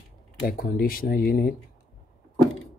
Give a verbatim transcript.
the conditioner unit